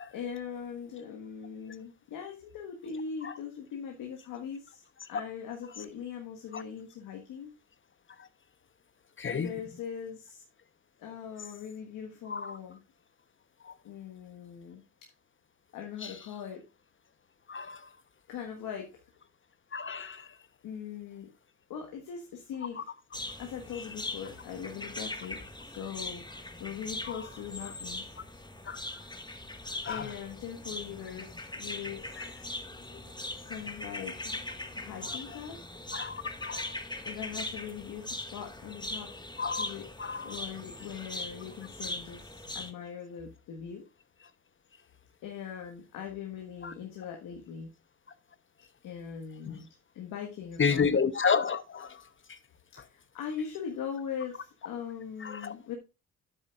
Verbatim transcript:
And um, yeah, I think that would be those would be my biggest hobbies. I as of lately, I'm also getting into hiking. Okay. There's this uh, really beautiful. Mm, I don't know how to call it. Kind of like, mm, well, it's this scenic. As I've told you before, I live in the desert, so we're really close to the mountains. And typically, there's this kind of like hiking path that has a really beautiful spot on the top to it, where where you can sit and just admire the, the view. And I've been really into that lately, and and biking Do as you do it well. yourself? I usually go with um with